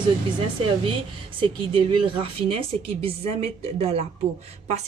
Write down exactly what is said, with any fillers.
Les autres besoin servir, c'est qui de l'huile raffinée, c'est qui besoin mettre dans la peau. Parce